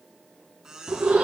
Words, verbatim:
(no speech)